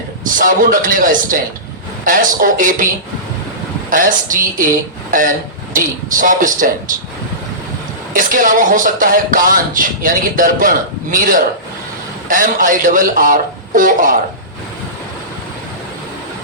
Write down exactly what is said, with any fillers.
साबुन रखने का stand, S O A P S T A N D, shop stand. इसके अलावा हो सकता है कांच यानी कि दर्पण, mirror, M I double R O R.